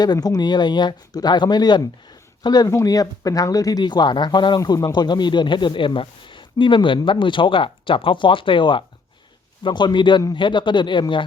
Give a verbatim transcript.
เป็นพรุ่งนี้อะไรเงี้ยสุดท้ายเขาไม่เลื่อนถ้าเลื่อนเป็นพรุ่งนี้เป็นทางเลือกที่ดีกว่านะเพราะนักลงทุนบางคนเขามีเดือน H เดือน M อ่ะนี่มันเหมือนวัดมือชกอ่ะจับเขาฟอสเซลอ่ะบางคนมีเดือน H แล้วก็เดือน M ไง